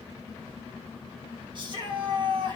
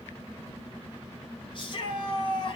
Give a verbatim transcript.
(no speech)